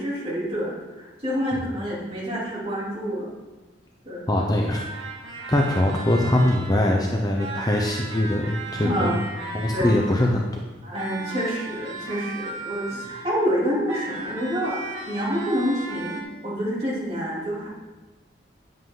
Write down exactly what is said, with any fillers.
知水准，这方面可能也没啥太关注了。对。啊，那也是。但主要除了他们以外，现在拍喜剧的这个公司也不是很多。嗯，确实确实，我哎有一个那个什么，一个你要是不能停，我觉得这几年就还。